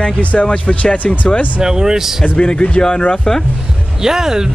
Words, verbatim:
Thank you so much for chatting to us. No worries. Has it been a good year on Rafa? Yeah.